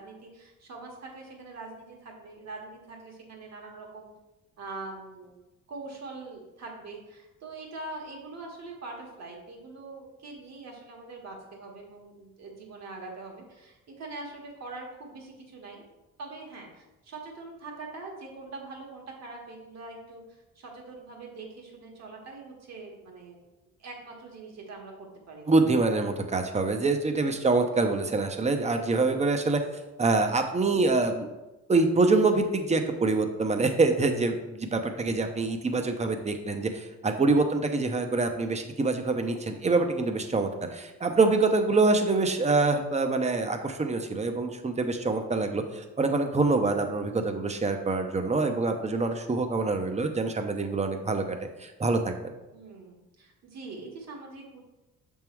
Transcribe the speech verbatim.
রাজনীতি সমাজ থাকলে সেখানে রাজনীতি থাকবে, রাজনীতি থাকলে সেখানে নানান রকম কৌশল থাকবে। তো এটা এগুলো আসলে পার্ট অফ লাইফ, এগুলোকে নিয়েই আসলে আমাদের বাঁচতে হবে এবং জীবনে আগাতে হবে। এখানে আসলে করার খুব বেশি কিছু নাই। তবে হ্যাঁ, সচেতন থাকাটা, যে কোনটা ভালো কোনটা খারাপ এগুলো একটু সচেতনভাবে দেখে শুনে চলাটাই হচ্ছে মানে একমাত্র জিনিস যেটা আমরা করতে পারি বলে মনে বুদ্ধিমানের হয়। মতো কাজ হবে। যে এটা বেশ চমৎকার বলেছেন আসলে। আর যেভাবে করে আসলে আ আপনি আ ওই প্রজন্ম ভিত্তিক যে একটা পরিবর্তন মানে যে যে ব্যাপারটাকে যে আপনি ইতিবাচকভাবে দেখলেন যে আর পরিবর্তনটাকে যেভাবে করে আপনি বেশ ইতিবাচকভাবে নিচ্ছেন, এ ব্যাপারটা কিন্তু বেশ চমৎকার। আপনার অভিজ্ঞতাগুলো আসলে বেশ আ আ মানে আকর্ষণীয় ছিল এবং শুনতে বেশ চমৎকার লাগলো। অনেক, অনেক ধন্যবাদ আপনার অভিজ্ঞতাগুলো শেয়ার করার জন্য এবং আপনার জন্য অনেক শুভকামনা রইলো যেন সামনের দিনগুলো অনেক ভালো কাটে। ভালো থাকবেন। হুম। জি, এই যে সামাজিক